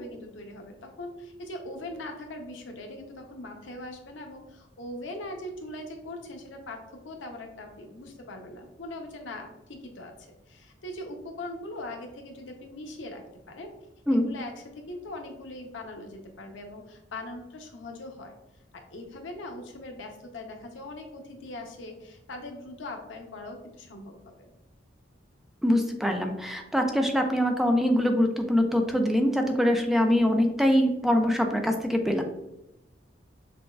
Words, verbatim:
কিন্তু তৈরি হবে। তখন এই যে ওভেন না থাকার বিষয়টা এটা কিন্তু তখন মাথায়ও আসবে না এবং ওভেন আর যে চুলায় যে করছেন সেটার পার্থক্যও তেমন একটা আপনি বুঝতে পারবেন না। মনে হবে যে না ঠিকই তো আছে। তো এই যে উপকরণগুলো আগে থেকে যদি আপনি মিশিয়ে রাখতে পারেন, হুম, এগুলো একসাথে কিন্তু অনেকগুলোই বানানো যেতে পারবে এবং বানানোটা সহজও হয়। আর এইভাবে না উৎসবের ব্যস্ততায় দেখা যায় অনেক অতিথি আসে, তাদের দ্রুত আপ্যায়ন করাও কিন্তু সম্ভব হবে। বুঝতে পারলাম। তো আজকে আসলে আপনি আমাকে অনেকগুলো গুরুত্বপূর্ণ তথ্য দিলেন, যাতে করে আসলে আমি অনেকটাই পরামর্শ আপনার কাছ থেকে পেলাম।